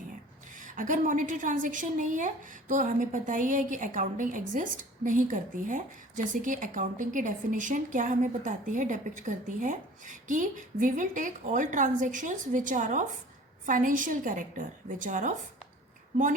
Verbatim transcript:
हैं। अगर monetary transaction नहीं है तो हमें पता ही है कि अकाउंटिंग एग्जिस्ट नहीं करती है। जैसे कि अकाउंटिंग की डेफिनेशन क्या हमें बताती है, डिपिक्ट करती है कि we will take all transactions which are of financial character, which are of